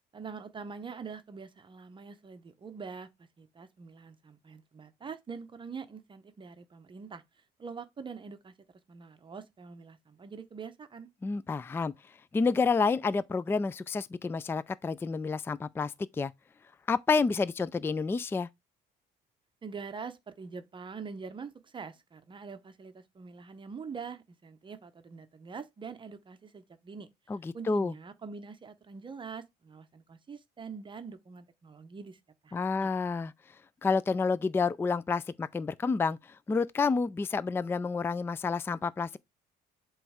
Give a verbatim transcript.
Tantangan utamanya adalah kebiasaan lama yang sulit diubah, fasilitas pemilahan sampah yang terbatas, dan kurangnya insentif dari pemerintah. Perlu waktu dan edukasi terus-menerus supaya memilah sampah jadi kebiasaan. Hmm, paham. Di negara lain ada program yang sukses bikin masyarakat rajin memilah sampah plastik ya. Apa yang bisa dicontoh di Indonesia? Negara seperti Jepang dan Jerman sukses karena ada fasilitas pemilahan yang mudah, insentif atau denda tegas, dan edukasi sejak dini. Oh gitu. Kuncinya kombinasi aturan jelas, pengawasan konsisten, dan dukungan teknologi di setiap tahapannya. Ah, kalau teknologi daur ulang plastik makin berkembang, menurut kamu bisa benar-benar mengurangi masalah sampah plastik